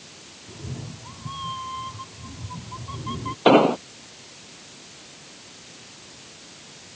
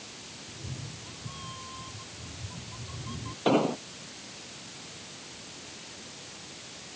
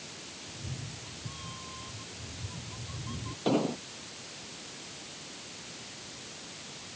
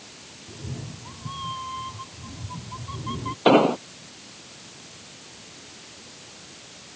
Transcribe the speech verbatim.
(no speech)